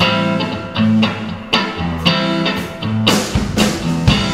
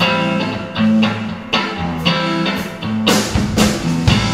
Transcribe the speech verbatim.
(no speech)